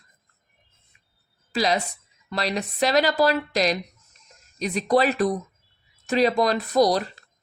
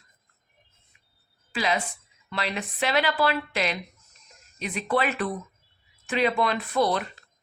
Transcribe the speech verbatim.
plus minus seven upon ten is equal to three upon four